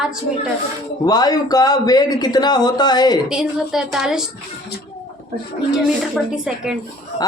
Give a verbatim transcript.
पाँच मीटर। वायु का वेग कितना होता है? तीन सौ तैतालीस मीटर प्रति सेकंड।